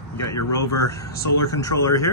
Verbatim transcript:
You got your Rover solar controller here.